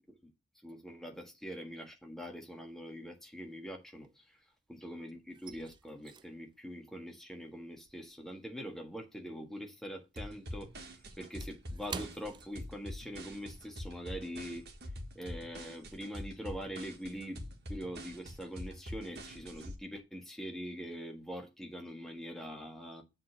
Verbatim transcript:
su, sulla tastiera e mi lascio andare suonando i pezzi che mi piacciono, appunto come dici tu, riesco a mettermi più in connessione con me stesso. Tant'è vero che a volte devo pure stare attento, perché se vado troppo in connessione con me stesso magari eh, prima di trovare l'equilibrio di questa connessione ci sono tutti i pensieri che vorticano in maniera